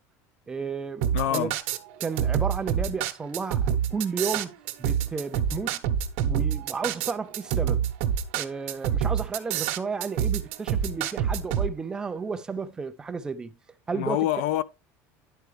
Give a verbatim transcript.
اه كان عباره عن ان هي بيحصل لها كل يوم بت بتموت وعاوزه تعرف ايه السبب. آه مش عاوز احرق لك بس هو يعني ايه بتكتشف ان في حد قريب منها هو السبب في حاجه زي دي. هل هو هو